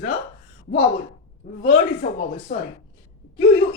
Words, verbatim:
a vowel. Word is a vowel, sorry. Q U